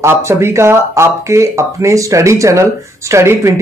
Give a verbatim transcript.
आप सभी का आपके अपने स्टडी चैनल स्टडी ट्वेंटी